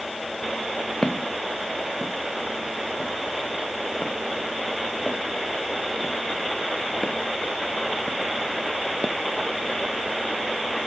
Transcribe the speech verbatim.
(no speech)